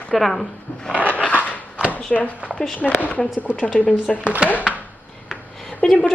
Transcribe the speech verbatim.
gram. Także pyszny, chrupiący kurczaczek będzie za chwilkę. Będziemy